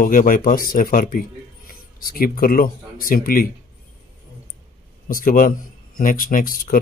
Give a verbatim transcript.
हो गया bypass F R P, skip कर लो सिंपली। उसके बाद नेक्स्ट नेक्स्ट कर